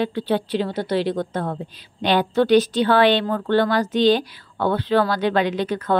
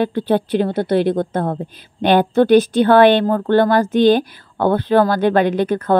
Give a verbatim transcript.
একটু চচ্চড়ি মতো তৈরি করতে হবে। এত টেস্টি হয় এই মোরকুলো মাছ দিয়ে, অবশ্যই আমাদের বাড়ির লোকের খাওয়া